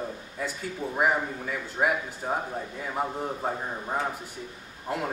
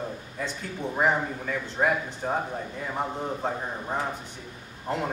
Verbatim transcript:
As people around me when they was rapping and stuff, I'd be like, damn, I love like hearing rhymes and shit. I want